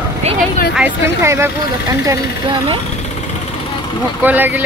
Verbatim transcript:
ice cream खाइबा को दुकान चलतु हमें भोक लगे